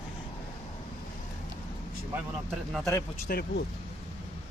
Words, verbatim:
Чи маємо на три по чотири плут.